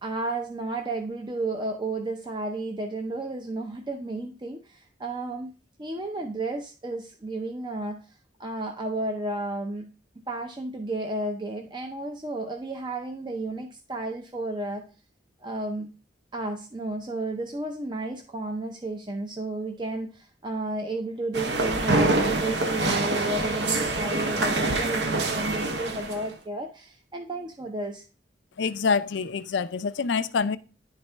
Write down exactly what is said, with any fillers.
hours not able to uh, owe the sari, that and all is not a main thing. Um, even a dress is giving uh, uh, our um, passion to get, uh, get and also uh, we having the unique style for uh, um, us. No, so this was a nice conversation, so we can uh, able to discuss whatever the style, whatever the style, whatever we can discuss about here. And thanks for this. Exactly, exactly. Such a nice conversation.